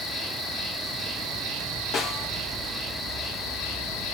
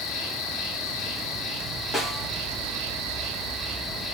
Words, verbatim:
(no speech)